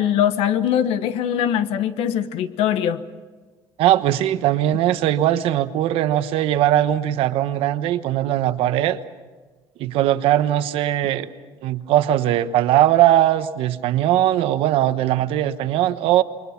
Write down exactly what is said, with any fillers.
los alumnos le dejan una manzanita en su escritorio. Ah, pues sí, también eso. Igual se me ocurre, no sé, llevar algún pizarrón grande y ponerlo en la pared y colocar, no sé, mm, cosas de palabras de español o bueno, de la materia de español o